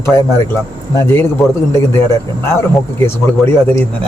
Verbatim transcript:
பயமாக இருக்கலாம். நான் ஜெயிலுக்கு போகிறதுக்கு இன்றைக்கும் தயாராக இருக்கேன். நான் ஒரு மொக்க கேஸ் உங்களுக்கு வடிவாக தெரியும் தானே.